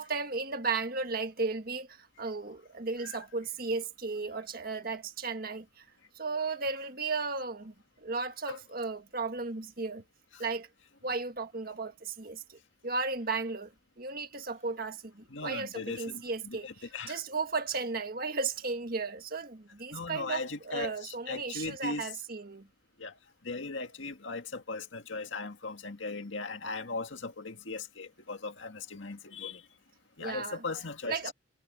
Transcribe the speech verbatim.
time in the Bangalore, like they'll be uh, they will support C S K or Ch- uh, that's Chennai. So there will be a lots of uh, problems here. Like, why you talking about the C S K? You are in Bangalore. You need to support R C B. No, Why no, you're there supporting isn't. C S K? There- Just go for Chennai. Why you're staying here? So these No, no. kind of Edu- uh, act- so many actually, issues I have these seen. yeah, there is actually uh, it's a personal choice. I am from Central India, and I am also supporting C S K because of M S Dhoni and Sim Dhoni. Yeah, it's a Yeah, personal like choice.